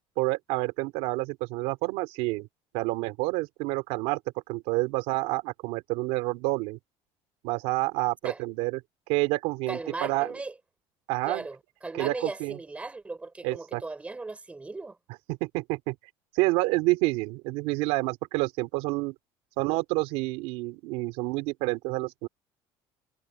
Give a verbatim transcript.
por haberte enterado de la situación de esa forma, sí. O sea, lo mejor es primero calmarte, porque entonces vas a, a- a cometer un error doble. Vas a, a O sea, pretender que ella confíe en ti para, calmarme, ajá, claro, que ella calmarme y confíe, asimilarlo, porque como que exacto. todavía no lo asimilo. Sí, es, ba- es difícil, es difícil además porque los tiempos son, son otros y, y, y son muy diferentes a los que